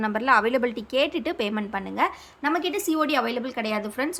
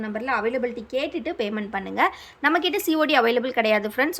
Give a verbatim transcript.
நம்பரில் அவைலபிலிட்டி கேட்டுட்டு பேமெண்ட் பண்ணுங்கள். நம்மக்கிட்ட சிஓடி அவைலபிள் கிடையாது ஃப்ரெண்ட்ஸ்.